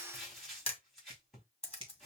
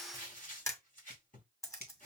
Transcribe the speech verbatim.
(no speech)